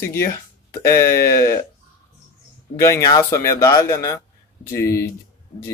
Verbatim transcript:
conseguir é, ganhar a sua medalha, né, de,